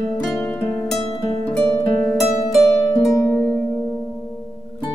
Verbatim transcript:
(no speech)